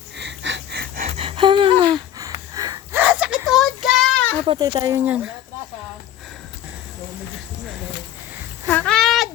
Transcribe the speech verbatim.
Ha, mama. Ah, sakit tuhod ka! Napatay tayo niyan. Hakad!